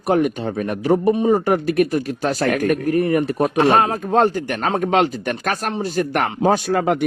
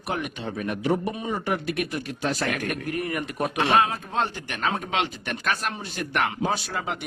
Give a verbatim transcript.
করলে তো হবে না, দ্রব্যমূল্যটার দিকে তো চাইতে। বিরিয়ানি আনতে কত লাগে আমাকে বলতে দেন, আমাকে বলতে দেন। কাঁচামরিচের দাম, মশলাপাতি